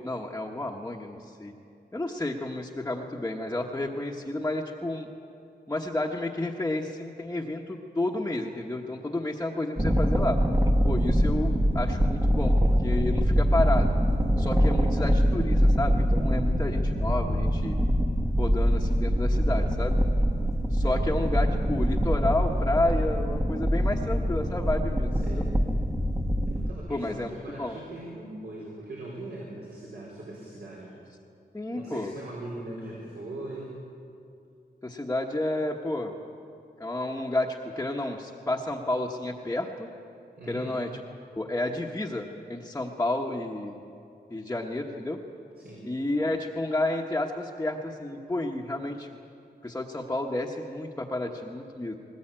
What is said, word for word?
Não, é alguma mãe, eu não sei. Eu não sei como explicar muito bem, mas ela foi reconhecida, mas é tipo um uma cidade meio que referência, assim, que tem evento todo mês, entendeu? Então todo mês tem uma coisinha pra você fazer lá. Pô, isso eu acho muito bom, porque não fica parado. Só que é muita cidade de turista, sabe? Então é muita gente nova, gente rodando assim dentro da cidade, sabe? Só que é um lugar tipo litoral, praia, uma coisa bem mais tranquila, essa vibe mesmo, entendeu? Pô, mas é muito bom. Coisa, porque eu já ouvi, né, dessa cidade, sobre essa cidade. Sim, Não sei se pô. tem um amigo meu que já foi. Essa cidade é, pô, é um lugar, tipo, querendo ou não, pra São Paulo, assim, é perto. Querendo ou não, Uhum. é tipo, é a divisa entre São Paulo e Rio de Janeiro, entendeu? Sim. E é tipo um lugar, entre aspas, perto, assim. E, pô, e realmente, o pessoal de São Paulo desce muito pra Paraty, muito mesmo.